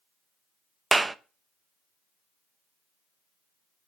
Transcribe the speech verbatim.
(no speech)